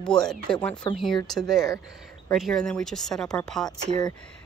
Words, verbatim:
wood that went from here to there, right here, and then we just set up our pots here.